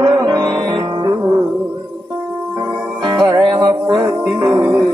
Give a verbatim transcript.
Itu orang apa